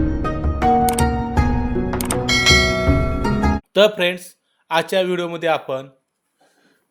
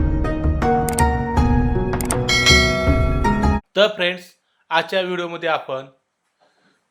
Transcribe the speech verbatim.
तर फ्रेंड्स, आजच्या व्हिडिओमध्ये आपण